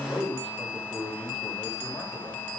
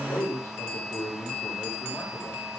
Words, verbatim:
Those of the Floridians were most remarkable.